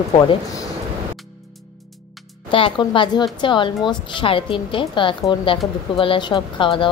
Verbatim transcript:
পরে। তো এখন বাজে হচ্ছে অলমোস্ট সাড়ে তিনটে। তো এখন দেখো দুপুরবেলা সব খাওয়া দাওয়া